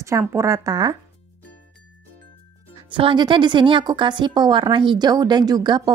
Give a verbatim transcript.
campur rata. Selanjutnya di sini aku kasih pewarna hijau dan juga